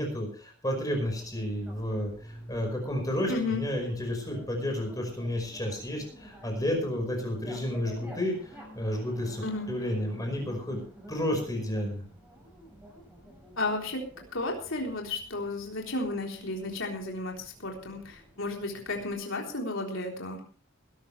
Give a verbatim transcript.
Нету потребностей в, э, каком-то росте. Мгм. Меня интересует поддерживать то, что у меня сейчас есть. А для этого вот эти вот резиновые жгуты, э, жгуты с Мгм. сопротивлением, они подходят просто идеально. А вообще, какова цель, вот что зачем вы начали изначально заниматься спортом? Может быть, какая-то мотивация была для этого?